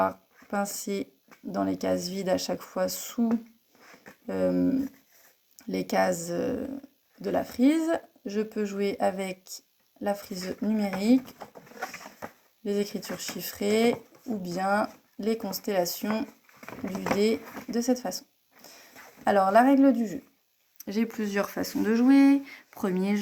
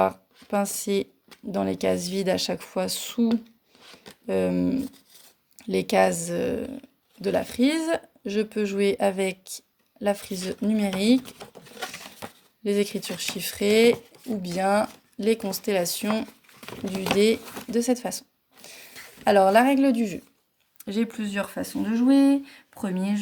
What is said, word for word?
pincer dans les cases vides à chaque fois sous euh, les cases euh, de la frise. Je peux jouer avec la frise numérique, les écritures chiffrées ou bien les constellations du dé de cette façon. Alors, la règle du jeu. J'ai plusieurs façons de jouer. Premier